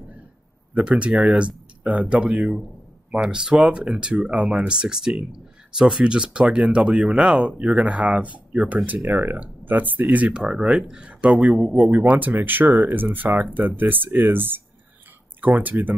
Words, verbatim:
the printing area is uh, W minus twelve into L minus sixteen. So if you just plug in W and L, you're going to have your printing area. That's the easy part, right? But we what we want to make sure is, in fact, that this is going to be the